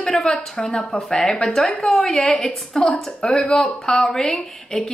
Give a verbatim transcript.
A bit of a tone up buffet, but don't go yet, it's not overpowering. It